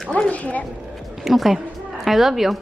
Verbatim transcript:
I want to hit it. Okay. I love you.